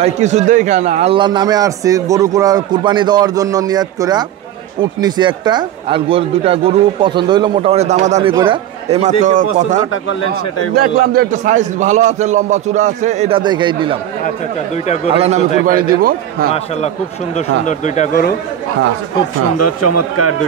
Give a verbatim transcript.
ভাই কিছুতেই খায় না, আল্লাহর নামে আসছি গরু কুরবানি দেওয়ার জন্য নিয়ত করে উট নিছি একটা, আর দুটা গরু পছন্দ হইলো মোটামুটি দামাদামি করে এই মাত্র কথা দেখলাম যে একটা সাইজ ভালো আছে, লম্বা চূড়া আছে, এটা দেখাই দিলাম। আচ্ছা আচ্ছা, দুইটা গরু আল্লাহর নামে কুরবানি দিব। মাশাআল্লাহ, খুব সুন্দর সুন্দর দুইটা গরু, হ্যাঁ খুব সুন্দর চমৎকার।